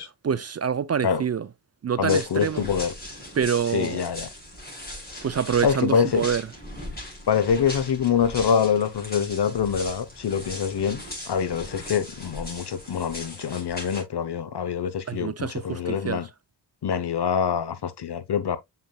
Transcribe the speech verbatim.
Pues algo Claro, parecido, no tan cuando descubres tu extremo, poder. Sí, pero ya, ya. pues Ah, es que aprovechando su parece, poder. parece que es así como una chorrada lo de los profesores y tal, pero en verdad, si lo piensas bien, ha habido veces que, mo- mucho, bueno, a mí, yo- a mí al menos, pero ha habido, ha habido veces que Hay yo, muchas muchos profesores me han, injusticias. me han ido a, a fastidiar, pero en plan,